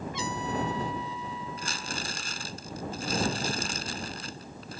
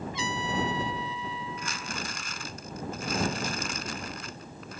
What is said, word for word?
(no speech)